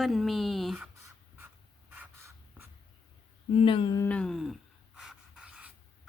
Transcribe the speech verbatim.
มีหนึ่งหนึ่ง